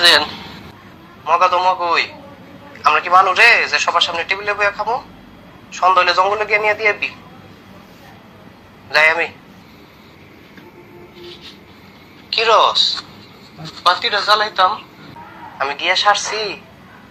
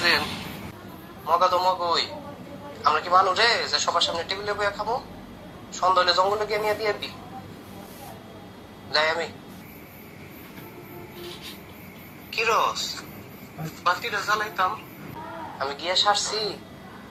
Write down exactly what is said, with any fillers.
মগা তো মগই, আমরা কি ভালো রে যে সবার সামনে টেবিলে বইয়া খাবো? সন্ধ্যা হলে জঙ্গলে গিয়ে নিয়ে দিয়ে যাই আমি। কি রস বাতিটা জ্বালাইতাম, আমি গিয়া সারছি